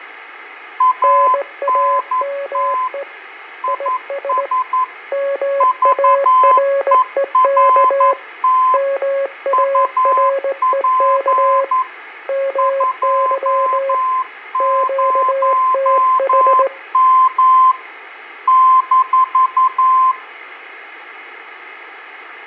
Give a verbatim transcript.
(no speech)